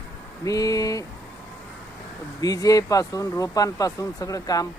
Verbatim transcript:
मी बीजे पासून रोपांपासून सगळं काम